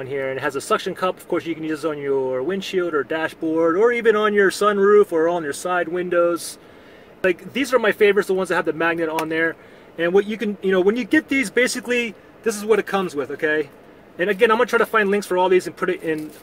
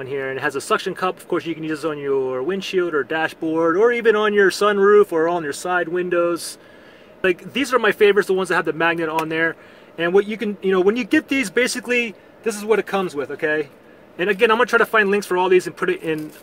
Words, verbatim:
here, and it has a suction cup. Of course, you can use this on your windshield or dashboard, or even on your sunroof or on your side windows. Like, these are my favorites, the ones that have the magnet on there. And what you can, you know, when you get these, basically, this is what it comes with, okay? And again, I'm gonna try to find links for all these and put it in